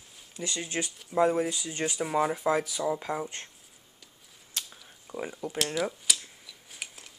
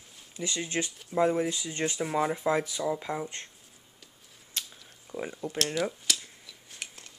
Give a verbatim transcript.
This is just, by the way, this is just a modified saw pouch. Go ahead and open it up.